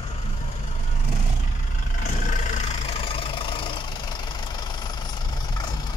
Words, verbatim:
(no speech)